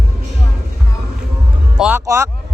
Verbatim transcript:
ออกออก